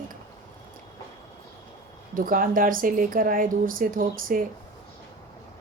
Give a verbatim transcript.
दुकानदार से लेकर आए दूर से थोक से,